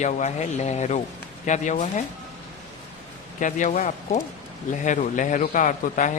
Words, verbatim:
दिया हुआ है लहरों। क्या दिया हुआ है? क्या दिया हुआ है आपको? लहरों। लहरों का अर्थ होता है